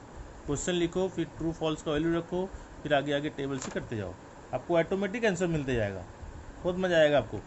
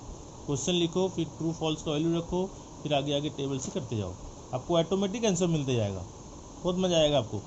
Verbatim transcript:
Question लिखो, फिर true false का वैल्यू रखो, फिर आगे आगे टेबल से करते जाओ, आपको ऑटोमेटिक आंसर मिलते जाएगा। बहुत मज़ा आएगा आपको।